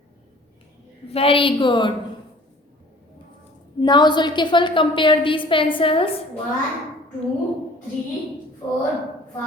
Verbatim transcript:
Very good. Now Zulkifl, compare these pencils. One, two, three, four,